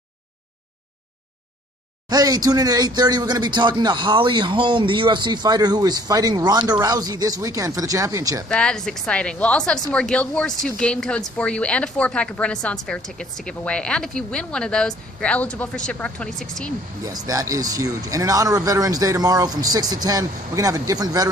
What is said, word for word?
Hey, tune in at eight thirty. We're going to be talking to Holly Holm, the U F C fighter who is fighting Ronda Rousey this weekend for the championship. That is exciting. We'll also have some more Guild Wars two game codes for you and a four-pack of Renaissance Fair tickets to give away. And if you win one of those, you're eligible for Shiprock twenty sixteen. Yes, that is huge. And in honor of Veterans Day tomorrow from six to ten, we're going to have a different veteran